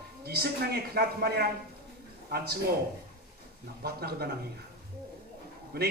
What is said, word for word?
Di seknange knat maniang ansungo na bat na kuda nanginga.